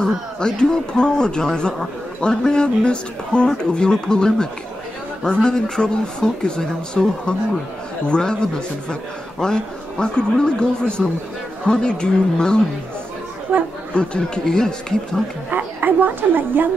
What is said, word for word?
Uh, I do apologize. I, I may have missed part of your polemic. I'm having trouble focusing. I'm so hungry. Ravenous, in fact. I I could really go for some honeydew melons. Well... But, uh, yes, keep talking. I, I want to let young